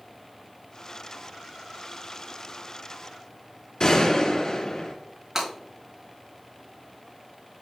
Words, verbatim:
(no speech)